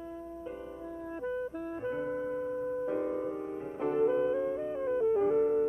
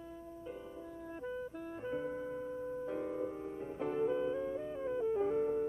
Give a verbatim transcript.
(no speech)